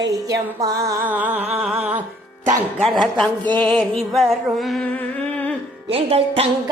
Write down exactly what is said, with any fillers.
ஐயம்மா தங்கரதம் ஏறி வரும் எங்கள் தங்க